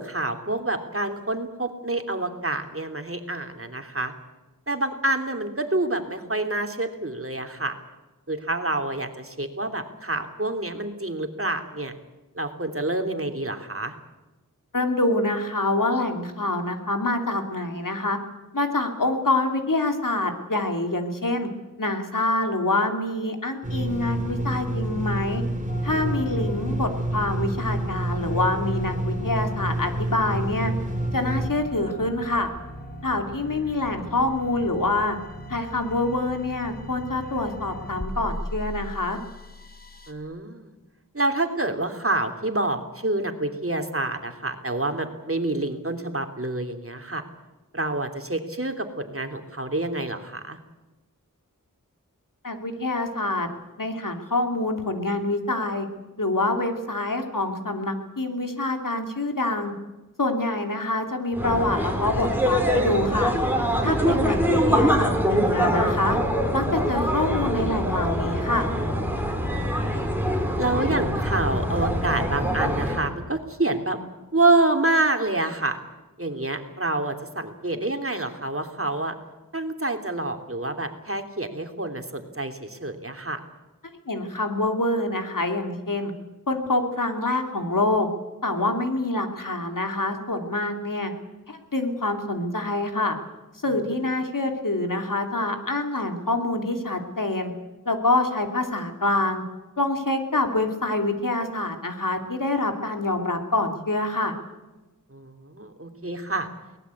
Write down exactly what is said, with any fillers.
ข่าวพวกแบบการค้นพบในอวกาศเนี่ยมาให้อ่านนะนะคะแต่บางอันเนี่ยมันก็ดูแบบไม่ค่อยน่าเชื่อถือเลยอะค่ะคือถ้าเราอยากจะเช็คว่าแบบข่าวพวกเนี้ยมันจริงหรือเปล่าเนี่ยเราควรจะเริ่มยังไงดีเหรอคะเริ่มดูนะคะว่าแหล่งข่าวนะคะมาจากไหนนะคะมาจากองค์กรวิทยาศาสตร์ใหญ่อย่างเช่นนาซาหรือว่ามีอ้างอิงงานวิจัยจริงไหมถ้ามีลิงก์บทความวิชาการหรือว่ามีนักวิทยาศาสตร์อธิบายเนี่ยจะน่าเชื่อถือขึ้นค่ะข่าวที่ไม่มีแหล่งข้อมูลหรือว่าใช้คำเวอร์ๆเนี่ยควรจะตรวจสอบซ้ำก่อนเชื่อนะคะ อืมแล้วถ้าเกิดว่าข่าวที่บอกชื่อนักวิทยาศาสตร์อะค่ะแต่ว่าแบบไม่มีลิงก์ต้นฉบับเลยอย่างเงี้ยค่ะเราอะจะเช็คชื่อกับผลงานของเขาได้ยังไงเหรอคะนักวิทยาศาสตร์ในฐานข้อมูลผลงานวิจัยหรือว่าเว็บไซต์ของสำนักพิมพ์วิชาการชื่อดังส่วนใหญ่นะคะจะมีประวัติแล้วก็บทความให้ดูค่ะถ้าเป็นแบบนี้นะคะมักจะเจอข้อมูลในแหล่งเหล่านี้ค่ะ แล้วอย่างข่าวอวกาศบางอันนะคะมันก็เขียนแบบเวอร์มากเลยอะค่ะอย่างเงี้ยเราอะจะสังเกตได้ยังไงเหรอคะว่าเขาอะตั้งใจจะหลอกหรือว่าแบบแค่เขียนให้คนน่ะสนใจเฉยๆอะค่ะถ้าเห็นคำว่าเวอร์นะคะอย่างเช่นค้นพบครั้งแรกของโลกแต่ว่าไม่มีหลักฐานนะคะส่วนมากเนี่ยแค่ดึงความสนใจค่ะสื่อที่น่าเชื่อถือนะคะจะอ้างแหล่งข้อมูลที่ชัดเจนแล้วก็ใช้ภาษากลางลองเช็คกับเว็บไซต์วิทยาศาสตร์นะคะที่ได้รับการยอมรับก่อนเชื่อค่ะ อ๋อโอเคค่ะ